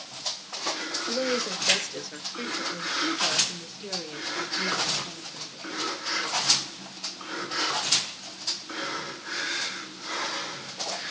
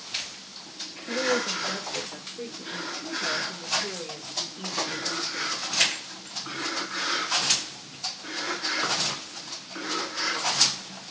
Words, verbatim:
Lawyers and investors are frequently futile in this area to reduce investors.